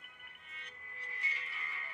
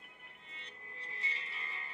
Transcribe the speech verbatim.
(no speech)